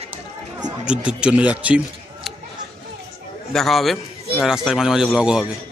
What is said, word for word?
যুদ্ধের জন্য যাচ্ছি। দেখা হবে রাস্তায়, মাঝে মাঝে ব্লগও হবে।